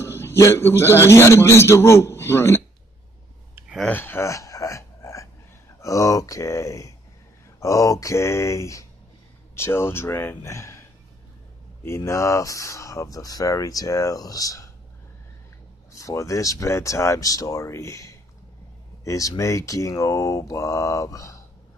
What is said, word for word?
Yeah, it was the, the when he had against the rope. Right. Okay. Okay. Children. Enough of the fairy tales. For this bedtime story is making, oh Bob,